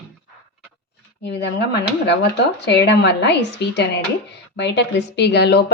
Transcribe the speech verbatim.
ఈ విధంగా మనం రవ్వతో చేయడం వల్ల ఈ స్వీట్ అనేది బయట క్రిస్పీగా లోపల